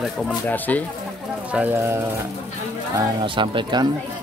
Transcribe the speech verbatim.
Rekomendasi saya uh, sampaikan